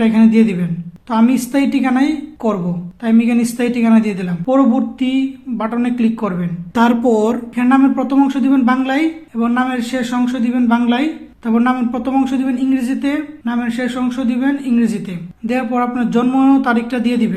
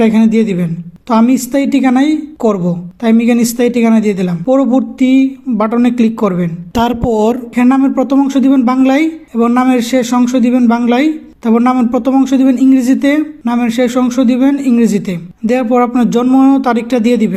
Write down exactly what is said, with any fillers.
এখানে দিয়ে দিবেন। তো আমি স্থায়ী ঠিকানাই করব, তাই আমি এখানে স্থায়ী ঠিকানা দিয়ে দিলাম। পরবর্তী বাটনে ক্লিক করবেন। তারপর এখানে নামের প্রথম অংশ দিবেন বাংলায় এবং নামের শেষ অংশ দিবেন বাংলায়। তারপর নামের প্রথম অংশ দিবেন ইংরেজিতে, নামের শেষ অংশ দিবেন ইংরেজিতে। দেওয়ার পর আপনার জন্ম তারিখটা দিয়ে দিবেন।